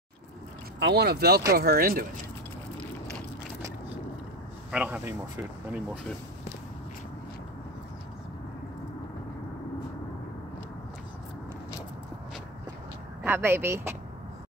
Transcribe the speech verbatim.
I want to Velcro her into it. I don't have any more food. I need more food. Hi, baby.